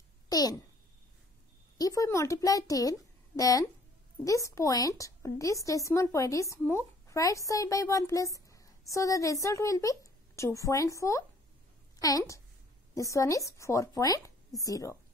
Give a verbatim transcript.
ten. If we multiply ten, then this point, this decimal point is moved right side by one place. So the result will be two point four and this one is four point zero.